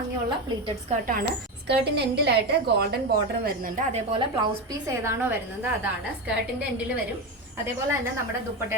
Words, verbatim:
ഭംഗിയുള്ള pleated സ്കർട്ടാണ്. സ്കർട്ടിന്റെ എൻഡിലായിട്ട് golden border വരുന്നുണ്ട്. അതേപോലെ ബ്ലൗസ് പീസ് ഏതാണോ വരുന്നത് അതാണ് സ്കർട്ടിന്റെ എൻഡിൽ വരും. അതേപോലെ തന്നെ നമ്മുടെ ദുപ്പട്ട